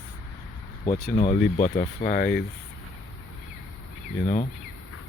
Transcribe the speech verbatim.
watching all the butterflies, you know.